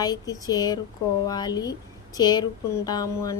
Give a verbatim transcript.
స్థాయికి చేరుకోవాలి చేరుకుంటాము